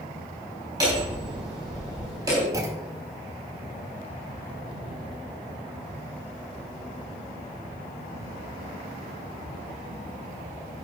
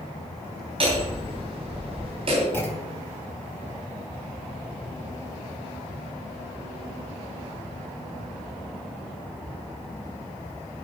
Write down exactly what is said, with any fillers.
(no speech)